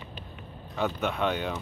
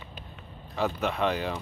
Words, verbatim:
الضحايا.